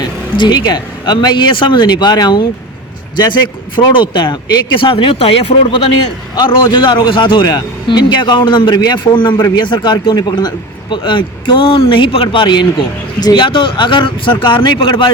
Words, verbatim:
ठीक है, अब मैं ये समझ नहीं पा रहा हूँ, जैसे फ्रॉड होता है एक के साथ नहीं होता है, ये फ्रॉड पता नहीं और रोज हजारों के साथ हो रहा है। इनके अकाउंट नंबर भी है, फोन नंबर भी है, सरकार क्यों नहीं पकड़ना, क्यों नहीं पकड़ पा रही है इनको? या तो अगर सरकार नहीं पकड़ पा